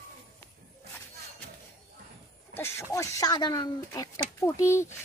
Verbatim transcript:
অসাধারণ একটা পুঁটি